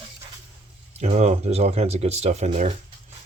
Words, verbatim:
Oh, there's all kinds of good stuff in there.